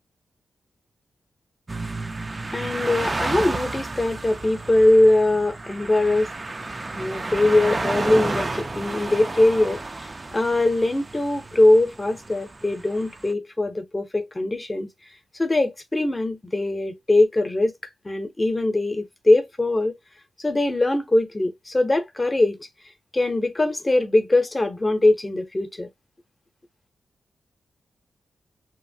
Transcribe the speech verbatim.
And uh, I have noticed that uh, people uh, embarrass uh, failure early in, the, in their career uh, learn to grow faster. They don't wait for the perfect conditions. So they experiment, they take a risk, and even they if they fall, so they learn quickly. So that courage can becomes their biggest advantage in the future.